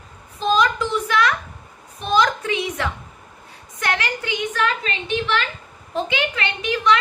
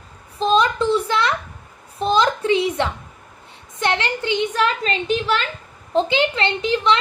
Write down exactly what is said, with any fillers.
four twos are four threes are seven threes are twenty-one. Okay, twenty-one.